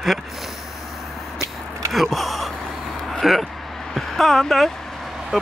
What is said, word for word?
Ah, anda.